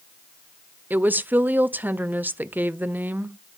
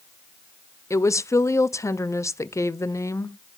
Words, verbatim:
It was filial tenderness that gave the name.